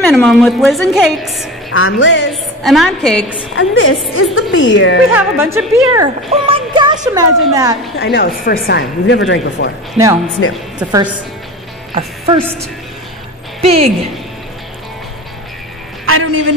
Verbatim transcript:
Minimum with Liz and Cakes. I'm Liz. And I'm Cakes. And this is the beer. We have a bunch of beer. Oh my gosh, imagine that. I know, it's the first time. We've never drank before. No. It's new. It's the first, our first big, I don't even